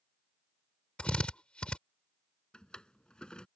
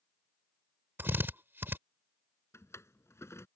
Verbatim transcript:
(no speech)